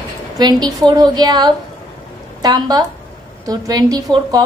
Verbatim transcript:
twenty four हो गया अब तांबा, तो ट्वेंटी फोर